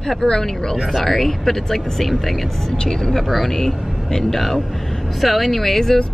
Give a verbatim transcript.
Pepperoni roll, yes. Sorry, but it's like the same thing. It's cheese and pepperoni and dough. So anyways, it was